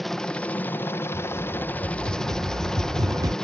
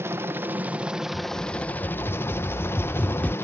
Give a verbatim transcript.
(no speech)